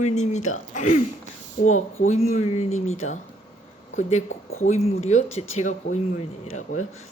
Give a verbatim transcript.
고인물님이다. 우와, 고인물님이다. 그, 내 고, 고인물이요? 제, 제가 고인물님이라고요?